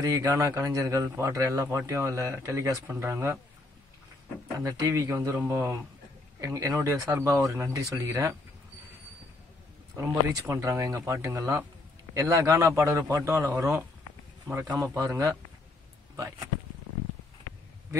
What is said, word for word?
கானா கலைஞர்கள் பாடுற எல்லா பாட்டையும் அதில் டெலிகாஸ்ட் பண்ணுறாங்க. அந்த டிவிக்கு வந்து ரொம்ப என்னுடைய சார்பாக ஒரு நன்றி சொல்லிக்கிறேன். ரொம்ப ரீச் பண்ணுறாங்க எங்கள் பாட்டுங்கள்லாம். எல்லா கானா பாடுற பாட்டும் அதில் வரும். மறக்காமல் பாருங்கள். பாய்.